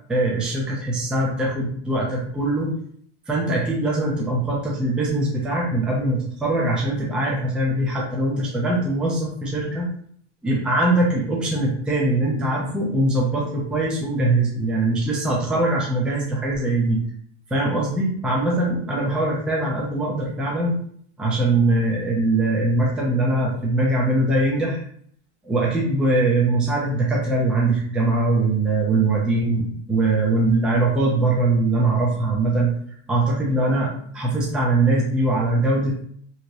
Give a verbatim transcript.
آه، الشركه تحسها بتاخد وقتك كله. فانت اكيد لازم تبقى مخطط للبيزنس بتاعك من قبل ما تتخرج عشان تبقى عارف هتعمل ايه. حتى لو انت اشتغلت موظف في شركه يبقى عندك الاوبشن التاني اللي انت عارفه ومظبط له كويس ومجهز له، يعني مش لسه هتخرج عشان اجهز لحاجه زي دي. فاهم قصدي؟ فعامة انا بحاول اجتهد على قد ما اقدر فعلا عشان ال- المكتب اللي انا في دماغي اعمله ده ينجح، واكيد بمساعده الدكاتره اللي عندي في الجامعه وال- والمعيدين و- والعلاقات بره اللي انا اعرفها. عامه اعتقد لو انا حافظت على الناس دي وعلى جوده